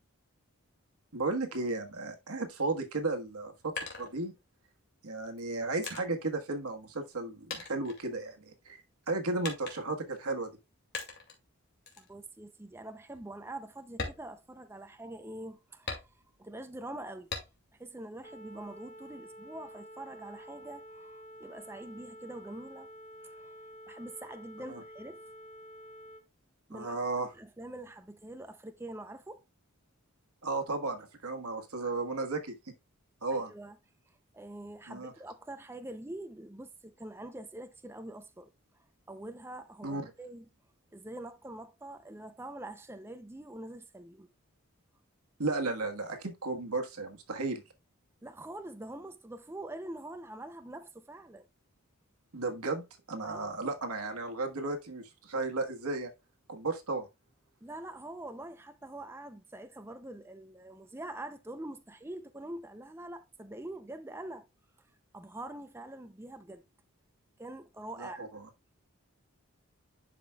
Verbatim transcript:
بقول لك ايه، انا قاعد فاضي كده الفترة دي. يعني عايز حاجة كده، فيلم او مسلسل حلو كده يعني. حاجة كده من ترشيحاتك الحلوة دي. بص يا سيدي، انا بحب وانا قاعده فاضيه كده اتفرج على حاجه ايه، ما تبقاش دراما قوي، بحيث ان الواحد بيبقى مضغوط طول الاسبوع فيتفرج على حاجه يبقى سعيد بيها كده وجميله. بحب السقا جدا في اه. الحرف. من اكتر اه. الافلام اللي حبيتها له افريكانو، عارفه؟ اه طبعا، افريكانو مع استاذة منى زكي. طبعا. ايوه. آه، حبيت اه. له اكتر حاجه ليه. بص، كان عندي اسئله كتير قوي اصلا. اولها هو مم. ازاي ازاي نط النطه اللي نطها من على الشلال دي ونزل سليم؟ لا لا لا لا، اكيد كومبارس يعني، مستحيل. لا خالص، ده هم استضافوه وقال ان هو اللي عملها بنفسه فعلا. ده بجد انا. ايوه. لا انا يعني لغاية دلوقتي مش متخيل، لا ازاي يعني. كومبارس طبعا. لا لا، هو والله حتى هو قعد ساعتها برضو ال- المذيعة قعدت تقول له مستحيل تكون انت، قال لها لا لا صدقيني بجد انا. ابهرني فعلا بيها بجد، كان لا رائع. هو